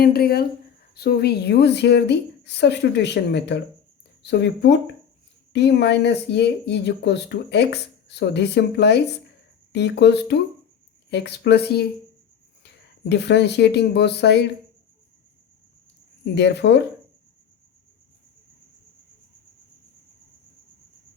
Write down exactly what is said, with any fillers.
integral. So we use here the substitution method. So we put t minus a is equals to x. So this implies t equals to x plus a. Differentiating both sides. Therefore